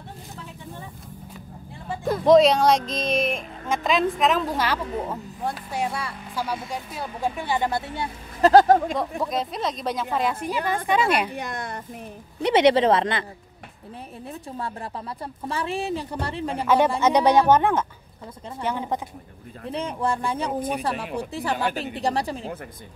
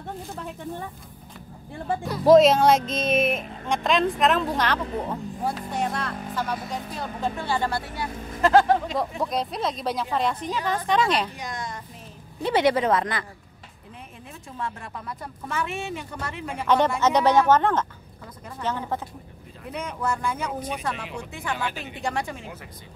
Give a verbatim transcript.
Bu, yang lagi ngetren sekarang bunga apa, Bu? Monstera sama bugenvil. Bugenvil nggak ada matinya. Bu, bugenvil lagi banyak variasinya ya, kan sekarang ya? Iya, nih. Ini beda-beda warna. Ini ini cuma berapa macam? Kemarin yang kemarin banyak ada, warnanya. Ada banyak warna nggak? Kalau sekarang jangan dipotek. Ini warnanya ungu sama putih sama pink, tiga macam ini.